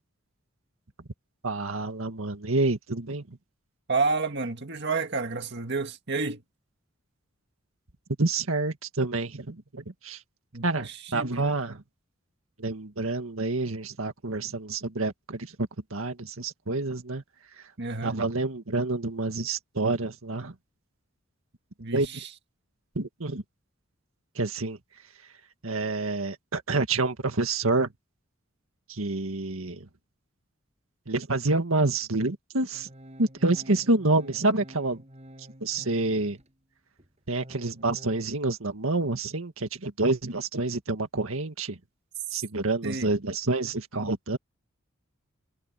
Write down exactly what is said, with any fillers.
Fala, mano. E aí, tudo bem? Fala, mano. Tudo jóia, cara. Graças a Deus. E aí? Tudo certo também. Cara, Chive. tava lembrando aí, a gente tava conversando sobre a época de faculdade, essas coisas, né? Aham. Tava lembrando de umas histórias lá, doido, Vixe. que assim, é, eu tinha um professor que ele fazia umas lutas, eu esqueci o nome, sabe aquela que você tem aqueles bastõezinhos na mão, assim, que é tipo dois bastões e tem uma corrente segurando os Sei. dois bastões e fica rodando.